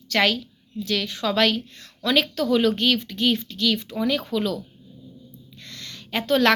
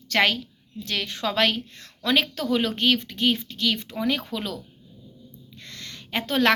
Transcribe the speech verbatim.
চাই যে সবাই অনেক তো হলো গিফট গিফট গিফট অনেক হলো, এত লাখ